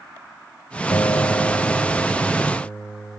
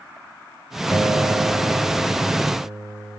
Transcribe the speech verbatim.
(no speech)